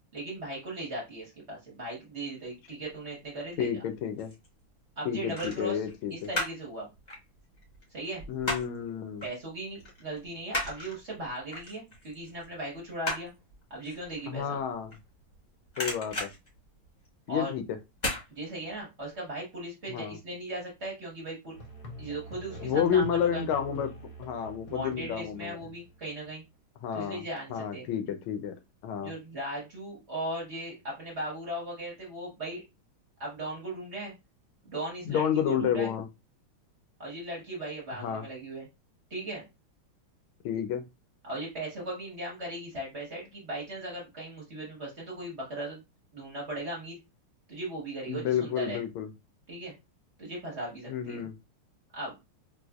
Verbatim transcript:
लेकिन भाई को ले जाती है इसके पास से, भाई दे देता है, ठीक है तूने इतने करे ले जा। ठीक है ठीक है अब ये डबल क्रॉस इस तरीके से हुआ, सही है, पैसों की गलती नहीं है। अब ये उससे भाग रही है क्योंकि इसने अपने भाई को छुड़ा दिया, अब ये क्यों देगी पैसा? हाँ सही बात है, ये ठीक है, ये सही है ना। और इसका भाई पुलिस पे हाँ। इसलिए नहीं जा सकता है क्योंकि भाई ये तो खुद उसके साथ काम मतलब इन कामों में हाँ वो खुद इन कामों में है, वो भी कहीं ना कहीं हाँ इसलिए जा नहीं सकते। ठीक है ठीक है हाँ। जो राजू और ये अपने बाबूराव वगैरह थे वो भाई अब डॉन को ढूंढ रहे हैं, डॉन इस डॉन को ढूंढ रहे हैं वहां, और ये लड़की भाई भागने में लगी हुई है, ठीक है ठीक है। और ये पैसे का भी इंतजाम करेगी साइड बाय साइड कि बाई चांस अगर कहीं मुसीबत में फंसते हैं तो कोई बकरा तो ढूंढना पड़ेगा अमीर, तुझे वो भी करेगा जो सुंदर है, ठीक है, तुझे फंसा भी सकती है। अब